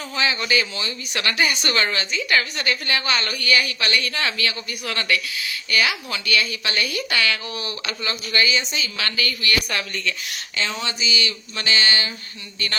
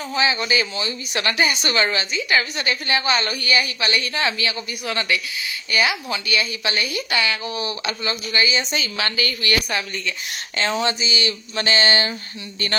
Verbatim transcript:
নহয় আকৌ দেই ময়ো বিচনাতে আছো বাৰু আজি তাৰপিছত এইফালে আকৌ আলহী আহি পালেহি ন আমি আকৌ বিচনাতে এয়া ভণ্টি আহি পালেহি তাই আকৌ আলফলক জোগাৰি আছে ইমান দেৰি শুই আছে বুলিকে এওঁ আজি মানে দিন